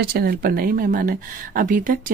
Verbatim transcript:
channel पर नए मेहमान हैं, अभी तक